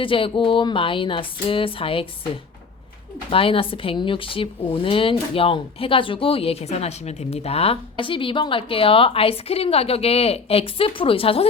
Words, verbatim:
제곱 마이너스 사 엑스 마이너스 백육십오는 영 해가지고 얘 계산하시면 됩니다. 사십이 번 갈게요. 아이스크림 가격에 X 프로. 자, 선생님